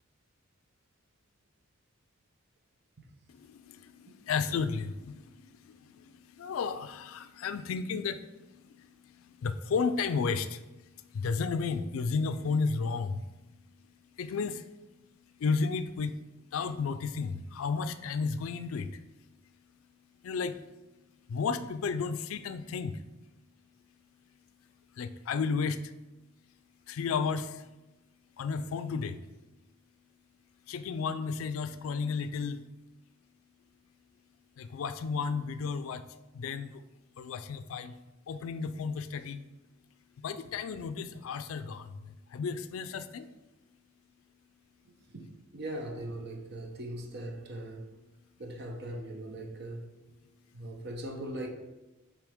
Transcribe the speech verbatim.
Absolutely. No, I'm thinking that the phone time waste doesn't mean using a phone is wrong. It means using it without noticing how much time is going into it. You know, like most people don't sit and think, like, I will waste three hours on my phone today, checking one message or scrolling a little, like watching one video or watch, then or watching a file, opening the phone for study. By the time you notice, hours are gone. Have you experienced such thing? Yeah, you know, like uh, things that uh, that have done, you know, like uh, uh, for example, like